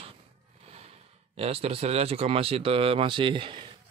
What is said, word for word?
Ya, setir-setirnya juga masih te, masih